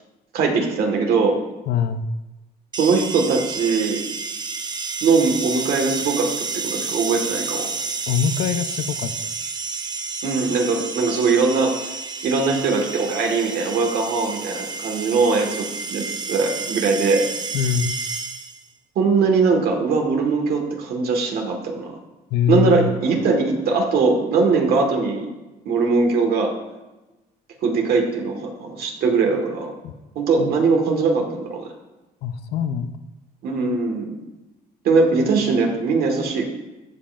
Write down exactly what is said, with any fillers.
帰ってきてたんだけど、うん、その人たちのお迎えがすごかったってことしか覚えてないかも。お迎えがすごかった。うん、なんか、なんかすごいいろんな、いろんな人が来てお帰りみたいな、ウェルカムホームみたいな感じのやつをやってたぐらいで、うん、こんなになんか、うわ、モルモン教って感じはしなかったかな。えー、なんなら、ユタに行った後、何年か後にモルモン教が結構でかいっていうのを知ったぐらいだから、本当は何も感じなかったんだろうね。あ、そうなんだ。うん。でもやっぱユタ州ね、やっぱみんな優しい。